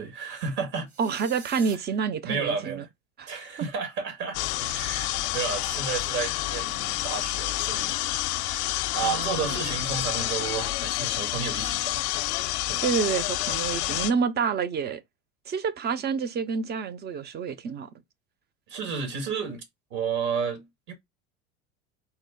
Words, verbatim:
哦，还在叛逆期，那你太没有啦，没有啦，年轻了。没有啦，现在是在念大学，所以啊，做的事情通常都还是和朋友一起吧。对对对对，和朋友一起，你那么大了也，其实爬山这些跟家人做有时候也挺好的。是是是，其实我因